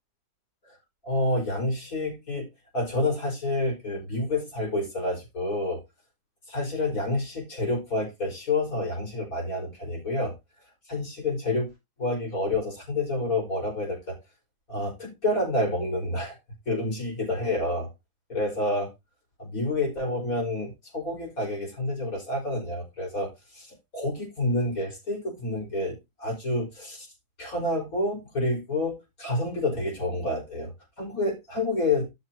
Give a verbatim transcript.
어 양식이 아 저는 사실 그 미국에서 살고 있어 가지고 사실은 양식 재료 구하기가 쉬워서 양식을 많이 하는 편이고요. 한식은 재료 구하기가 어려워서 상대적으로 뭐라고 해야 될까? 어 특별한 날 먹는 날 그 음식이기도 해요. 그래서 어 미국에 있다 보면 소고기 가격이 상대적으로 싸거든요. 그래서 고기 굽는 게 스테이크 굽는 게 아주 편하고 그리고 가성비도 되게 좋은 것 같아요. 한국에 한국에